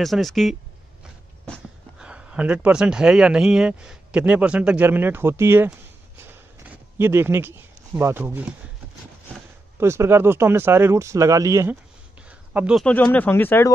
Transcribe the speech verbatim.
इसकी hundred percent है या नहीं है, कितने परसेंट तक जर्मिनेट होती है, ये देखने की बात होगी। तो इस प्रकार दोस्तों हमने सारे रूट्स लगा लिए हैं। अब दोस्तों जो हमने फंगिसाइड